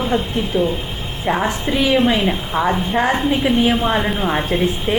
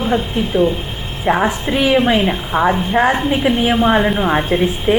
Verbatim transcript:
భక్తితో శాస్త్రీయమైన ఆధ్యాత్మిక నియమాలను ఆచరిస్తే